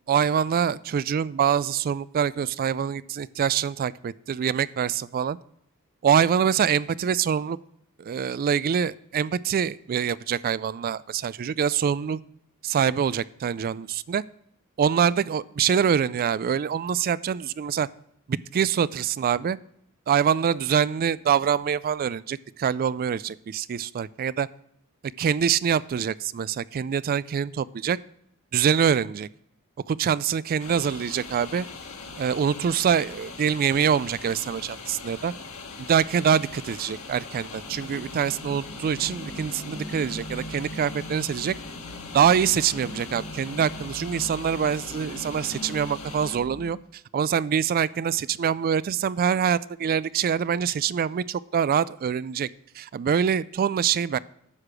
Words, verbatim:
O hayvana çocuğun bazı sorumluluklar yapıyorsun. Hayvanın gitsin ihtiyaçlarını takip ettir, yemek versin falan. O hayvana mesela empati ve sorumlulukla ilgili empati yapacak hayvanla mesela çocuk ya da sorumluluk sahibi olacak bir tane canlı üstünde. Onlarda o- bir şeyler öğreniyor abi. Öyle onu nasıl yapacaksın düzgün mesela bitkiyi sulatırsın abi. Hayvanlara düzenli davranmayı falan öğrenecek, dikkatli olmayı öğrenecek bitkiyi sularken ya da e, kendi işini yaptıracaksın mesela. Kendi yatağını kendi toplayacak, düzeni öğrenecek. Okul çantasını kendi hazırlayacak abi. E, unutursa e, diyelim yemeği olmayacak ya beslenme çantasında ya da. Bir dahakine daha dikkat edecek erkenden. Çünkü bir tanesini unuttuğu için ikincisinde dikkat edecek ya da kendi kıyafetlerini seçecek. Daha iyi seçim yapacak abi. Kendi hakkında. Çünkü insanlar bazı insanlar seçim yapmakta falan zorlanıyor. Ama sen bir insana erkenden seçim yapmayı öğretirsen her hayatındaki ilerideki şeylerde bence seçim yapmayı çok daha rahat öğrenecek. Ya böyle tonla şey ben